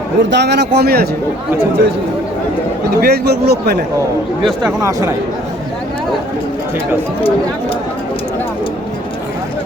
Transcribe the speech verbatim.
ওর দাম এনা কমই আছে, কিন্তু বেচবো লোক পায় না। বেচটা এখন আসে নাই। ঠিক আছে।